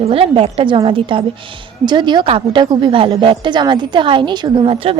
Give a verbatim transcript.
বললাম ব্যাগটা জমা দিতে হবে। যদিও কাকুটা খুবই ভালো, ব্যাগটা জমা দিতে হয়নি, শুধুমাত্র